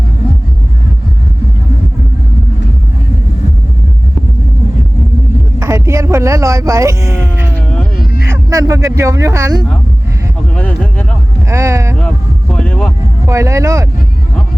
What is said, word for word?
หายเทียนเพิ่นแล้วลอยไปนั่นเพิ่นกระจมอยู่หันเอาขึ้นมาเถิงๆเนาะเออปล่อยเลยวะปล่อยเลยโลด